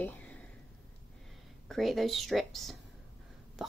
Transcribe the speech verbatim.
create those strips the